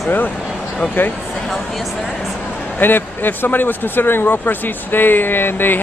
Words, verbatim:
Really? Okay. It's the healthiest there is. And if, if somebody was considering rope prestige today and they